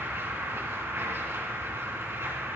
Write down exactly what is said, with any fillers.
(no speech)